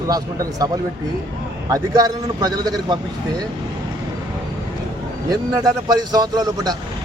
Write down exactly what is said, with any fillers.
రాసుకుంటే సభలు పెట్టి అధికారులను ప్రజల దగ్గరికి పంపిస్తే ఎన్నడన పది సంవత్సరాలు ఒకట